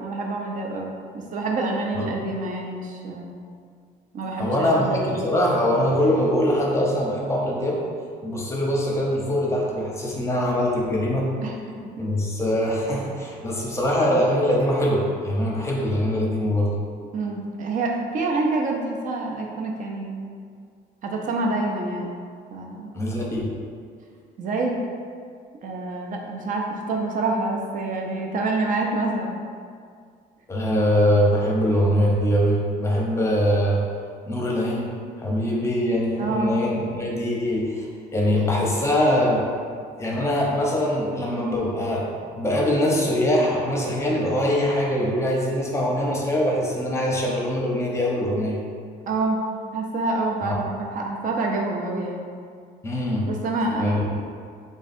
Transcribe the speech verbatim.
أنا باحب أعمل كده أوي، بس باحب الأغاني آه. القديمة يعني مش ما هو باحبش أنا معاكِ بصراحة، هو أنا كل ما باقول لحد أصلًا باحب عمرو دياب، بيبُص لي بصّة كده من فوق لتحت بيحسسني إن أنا عملت الجريمة، بس بس بصراحة الأغاني القديمة حلوة، يعني أنا باحب الأغاني القديمة برضه. إمم، هي في أغاني كده بجد تحسّها iconic يعني هتتسمع دايمًا يعني ف زي إيه؟ زي آآ لأ مش عارفة أختار بصراحة، بس يعني تملي معاك مثلًا. آآ باحب الأغنية دي أوي، باحب نور العين، حبيبي يا نور العين، آه. الأغنية دي يعني باحسّها يعني أنا مثلًا لمّا بابقى باقابل ناس سُياح أو ناس أجانب أو أي حاجة ويقولوا لي عايزين نسمع أغنية مصرية، باحس إن أنا عايز أشغّل لهم الأغنية دي أول أغنية. آه، حاسّاها آه فعلًا آه. عندك حق، حاسّاها هتعجبهم أوي يعني. إمم، بس أنا أنا يعني